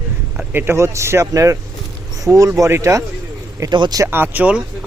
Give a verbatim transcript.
আর এটা হচ্ছে আপনার ফুল বডিটা, এটা হচ্ছে আঁচল।